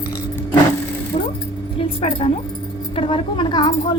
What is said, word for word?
ఇప్పుడు ఫ్రిల్స్ పెడతాను. ఇక్కడ వరకు మనకు ఆమ్ హోల్